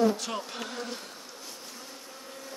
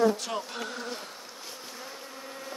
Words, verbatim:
top.